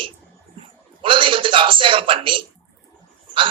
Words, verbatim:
குலதெய்வத்துக்கு அபிஷேகம் பண்ணி